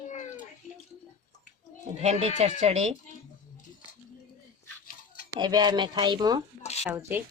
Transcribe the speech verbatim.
भेंडी चरचड़ी एबे आमे खाइमु।